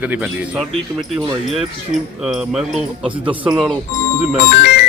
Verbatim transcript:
ਕਦੀ ਪੈਂਦੀ ਹੈ ਸਾਡੀ ਕਮੇਟੀ ਹੁਣ ਆਈ ਹੈ ਤੁਸੀਂ ਮੰਨ ਲਓ ਅਸੀਂ ਦੱਸਣ ਨਾਲੋਂ ਤੁਸੀਂ ਮੈਂ